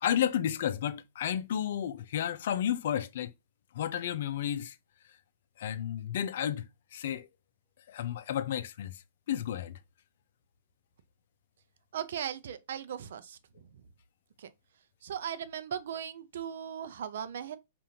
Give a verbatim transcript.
I'd like to discuss, but I want to hear from you first. Like, what are your memories? And then I'd say um, about my experience. Please go ahead. Okay, I'll t- I'll go first. Okay. So I remember going to Hawa Mahal.